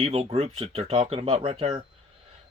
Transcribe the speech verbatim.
evil groups that they're talking about right there,